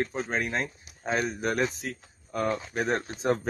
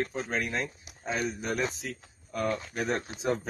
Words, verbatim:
for twenty-nine. I'll uh, let's see uh, whether it's a